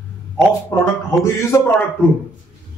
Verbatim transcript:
of product, how to use the product rule.